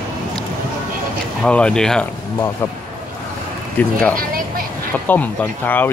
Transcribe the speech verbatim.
อร่อยดีฮะเหมาะกับกินกับข้าวต้มตอนเช้า